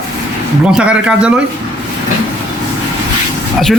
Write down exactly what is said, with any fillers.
গ্রন্থাগারের কার্যালয়। আসলে